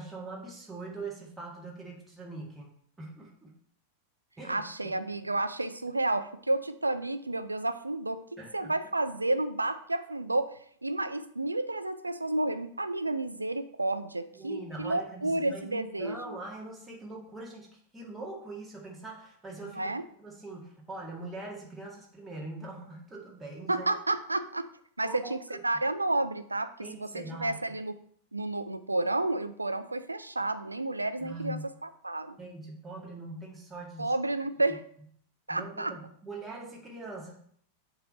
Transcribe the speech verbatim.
Achou um absurdo esse fato de eu querer ir pro Titanic. Achei, amiga, eu achei surreal, porque o Titanic, meu Deus, afundou. O que, que você vai fazer num barco que afundou e mil e trezentas pessoas morreram? Amiga, misericórdia, que Menina, olha loucura esse desenho. Não, ai, eu não sei, que loucura, gente, que, que louco isso, eu pensar, mas eu fico é? assim, olha, mulheres e crianças primeiro, então tudo bem, gente. Mas você tinha que ser da área nobre, tá? Porque Tem se você estivesse ali no, no, no porão, o porão foi fechado, nem mulheres nem crianças passaram. Gente, pobre não tem sorte. Pobre de... não tem. Mulheres e crianças.